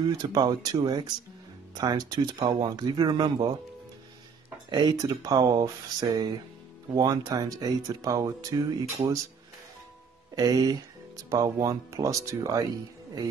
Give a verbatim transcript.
two to the power two x times two to the power one. Because if you remember, a to the power of, say, one times a to the power two equals a to the power one plus two, that is